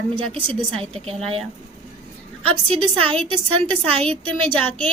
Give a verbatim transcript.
में जाके सिद्ध साहित्य कहलाया। अब सिद्ध साहित्य संत साहित्य में जाके